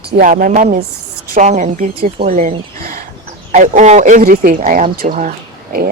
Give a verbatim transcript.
Yeah, my mom is strong and beautiful, and I owe everything I am to her.